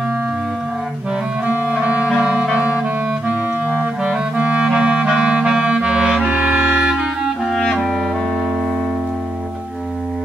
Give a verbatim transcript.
(no speech)